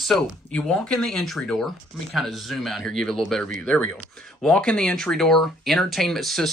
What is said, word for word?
So you walk in the entry door. Let me kind of zoom out here, give you a little better view. There we go. Walk in the entry door, entertainment system.